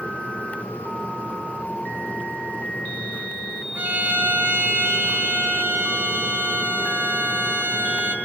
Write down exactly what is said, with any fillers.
(no speech)